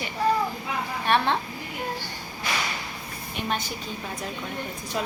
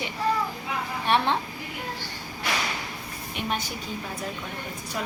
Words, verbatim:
আমা এই মাসে কি বাজার করা হয়েছে চলো